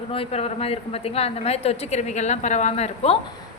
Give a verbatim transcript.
நோய் பரவுற மாதிரி இருக்கும் பார்த்திங்களா, அந்த மாதிரி தொற்று கிருமிகள்லாம் பரவாமல் இருக்கும்.